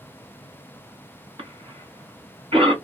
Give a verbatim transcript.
(no speech)